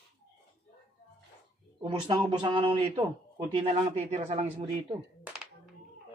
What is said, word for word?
Ubus nang ubus ang ano nito. Kunti na lang titira sa langis mo dito.